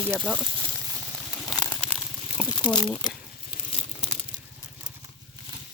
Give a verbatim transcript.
เหยียบแล้วทุกคนนี่